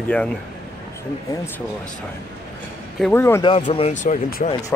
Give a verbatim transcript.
Again, didn't answer last time. Okay, we're going down for a minute so I can try and try.